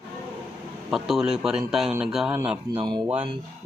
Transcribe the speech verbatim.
Patuloy pa rin tayong naghahanap ng one